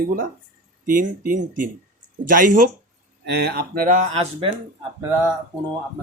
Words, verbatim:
এগুলা তিন তিন তিন। যাই হোক, আপনারা আসবেন, আপনারা কোনো আপনার